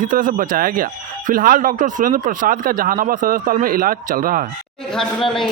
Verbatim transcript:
इसी तरह से बचाया गया। फिलहाल डॉक्टर सुरेंद्र प्रसाद का जहानाबाद सदर अस्पताल में इलाज चल रहा है। घटना नहीं